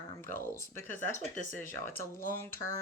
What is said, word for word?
goals, because that's what this is, y'all. It's a long-term